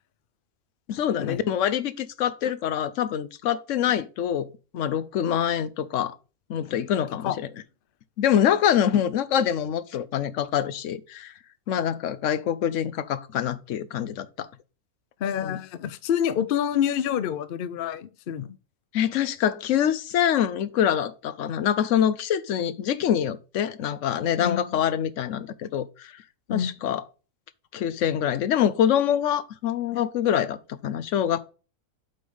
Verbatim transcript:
そうだね。でも割引使ってるから、多分使ってないと、まあろくまん円とか、もっといくのかもし高っ。れない。でも中の方、中でももっとお金かかるし、まあなんか外国人価格かなっていう感じだった。えうん。ー、普通に大人の入場料はどれぐらいするの？え、確かきゅうせんいくらだったかな。なんかその季節に、時期によって、なんか値段がうん、変わるみたいなんだけど、うん。確かきゅうせんえんぐらいで。でも子供が半額ぐらいだったかな。小学